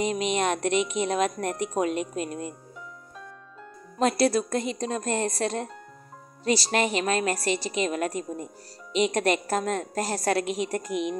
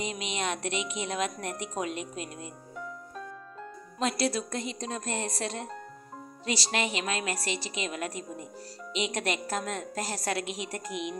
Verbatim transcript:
මේ ආදරේ කියලාවත් නැති කොල්ලෙක් වෙනුවෙන්. මට දුක හිතුණ පැහැසර. රිෂ්ණා එහෙමයි මැසේජ් එක එවලා තිබුණේ. ඒක දැක්කම පැහැසරගේ හිත කීන්